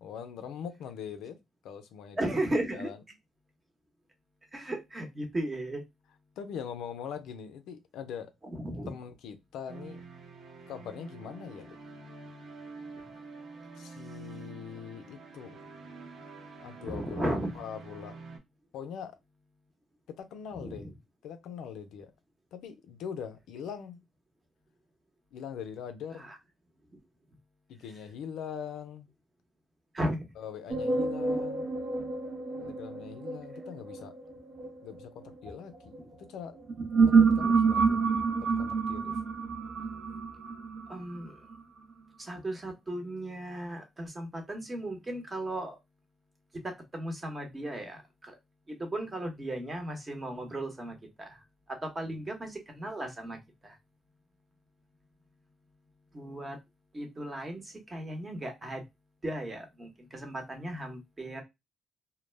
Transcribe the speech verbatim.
Wah, remuk nanti itu ya, kalau semuanya jalan. Gitu ya. Tapi ya ngomong-ngomong lagi nih, itu ada temen kita nih, kabarnya gimana ya? Si itu, aduh aku lupa pula. Pokoknya kita kenal deh, kita kenal deh dia. Tapi dia udah hilang, hilang dari radar. I G-nya hilang, W A-nya hilang, Telegram-nya hilang. Kita nggak bisa, nggak bisa kontak dia lagi. Itu cara menurut kamu gimana buat kontak dia, Rif? Um, satu-satunya kesempatan sih mungkin kalau kita ketemu sama dia ya. Itu pun kalau dianya masih mau ngobrol sama kita, atau paling nggak masih kenal lah sama kita. Buat itu lain sih kayaknya nggak ada ya, mungkin kesempatannya hampir